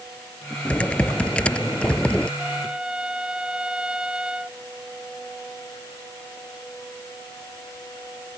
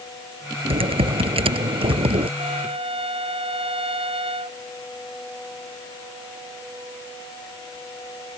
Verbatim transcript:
(no speech)